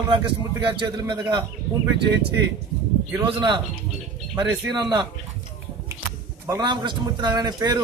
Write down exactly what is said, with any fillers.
రామకృష్ణమూర్తి గారి చేతుల మీదుగా పూర్తి చేయించి ఈ రోజున మరి సీనన్న బలరామకృష్ణమూర్తి నగర్ అనే పేరు